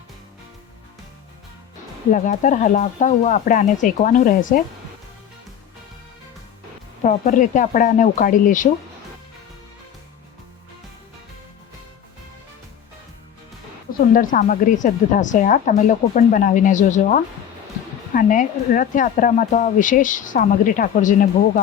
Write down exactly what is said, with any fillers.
લગાતાર હલાવતા હુઆ આપણે આને શેકવાનું રહેશે. પ્રોપર રીતે આપણે આને ઉકાળી લઈશું. સુંદર સામગ્રી સિદ્ધ થશે. આ તમે લોકો પણ બનાવીને જોજો. આ અને રથયાત્રામાં તો આ વિશેષ સામગ્રી ઠાકોરજીને ભોગ